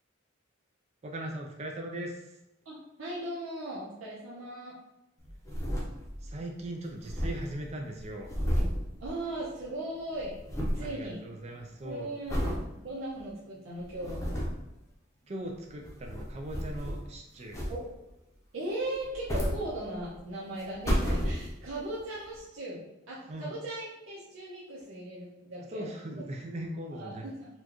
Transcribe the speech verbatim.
若菜さんお疲れ様です。あ、はい、どうも、お疲れ様。最近ちょっと自炊始めたんですよ。ああ、すごい。ついに。ありがとうございます。そう。うん。どんなもの作ったの、今日。今日作ったのはかぼちゃのシチュー。お、えー、結構高度な名前だね。かぼちゃのシチュー。あ、うん、かぼちゃってシチューミックス入れるだけ。そう、全然高度じゃない。